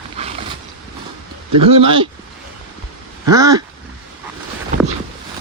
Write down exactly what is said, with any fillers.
จะคืนไหมฮะ